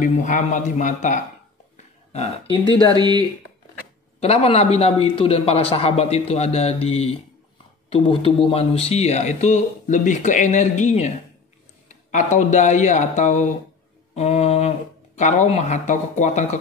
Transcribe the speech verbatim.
Nabi Muhammad di mata. Nah, inti dari kenapa nabi-nabi itu dan para sahabat itu ada di tubuh-tubuh manusia itu lebih ke energinya atau daya atau eh, karomah atau kekuatan